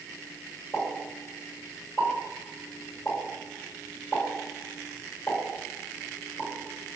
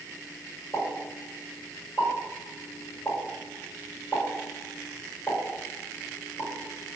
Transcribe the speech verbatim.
(no speech)